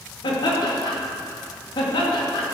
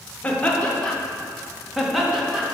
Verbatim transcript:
(no speech)